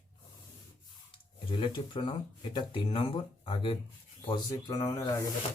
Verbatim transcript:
Relative pronoun, এটা তিন নম্বর। আগের পজিটিভ প্রোনাউনের আগে